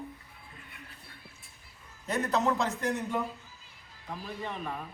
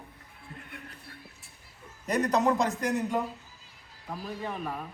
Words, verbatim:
ఏంది తమ్ముడు పరిస్థితి ఏంది ఇంట్లో? తమ్ముడికి ఏమన్నా